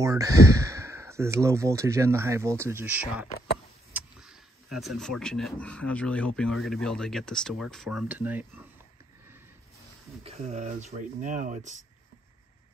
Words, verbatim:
This low voltage and the high voltage is shot. That's unfortunate. I was really hoping we were going to be able to get this to work for him tonight, because right now it's